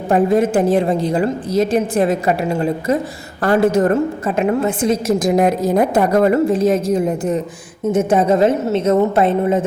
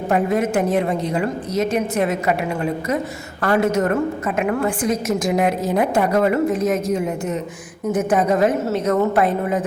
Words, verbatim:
பல்வேறு தனியார் வங்கிகளும் ஏடிஎம் சேவை கட்டணங்களுக்கு ஆண்டுதோறும் கட்டணம் வசூலிக்கின்றனர் என தகவலும் வெளியாகியுள்ளது. இந்த தகவல் மிகவும் பயனுள்ளது.